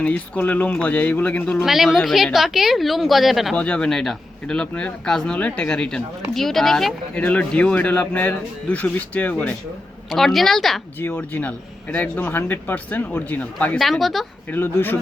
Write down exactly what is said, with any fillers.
Use করলে লোম গজায়, এগুলো কিন্তু লোম গজাবে না, মানে মুখের ত্বকে লোম গজাবে না, গজাবে না। এটা এটা হলো আপনার কাজ না হলে টাকা রিটার্ন। ডিউটা দেখে, এটা হলো ডিউ, এটা হলো আপনার দুইশো বিশ টাকা করে। অরিজিনালটা? জি অরিজিনাল, এটা একদম হান্ড্রেড পার্সেন্ট অরিজিনাল পাকিস্তানি। দাম কত? এটা হলো দুইশো